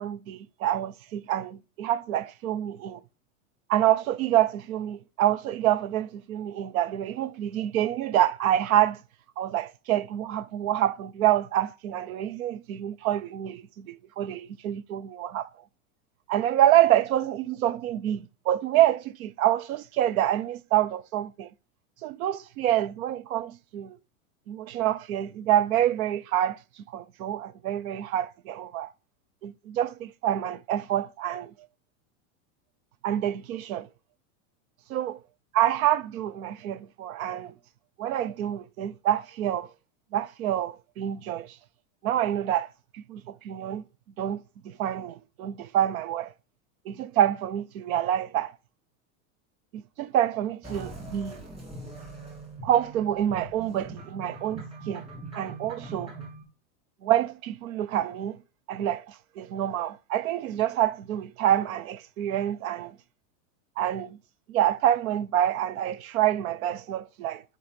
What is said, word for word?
one day that I was sick and they had to like fill me in. And I was so eager to fill me. I was so eager for them to fill me in that they were even pleading. They knew that I had. I was like scared. What happened? What happened? The way I was asking, and they were using it to even toy with me a little bit before they literally told me what happened. And I realized that it wasn't even something big. But the way I took it, I was so scared that I missed out of something. So those fears, when it comes to emotional fears, they are very, very hard to control and very, very hard to get over. It just takes time and effort and and dedication. So I have dealt with my fear before, and when I deal with it, that fear of that fear of being judged. Now I know that people's opinion don't define me, don't define my worth. It took time for me to realize that. It took time for me to be comfortable in my own body, in my own skin, and also when people look at me, I be like, it's normal. I think it's just had to do with time and experience and and yeah, time went by and I tried my best not to like